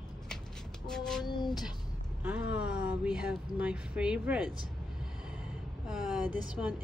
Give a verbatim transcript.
And ah, we have my favorite. Uh, this one